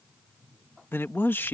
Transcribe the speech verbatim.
And it was